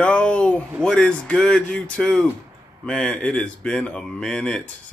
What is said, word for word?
Yo, what is good, YouTube? Man, it has been a minute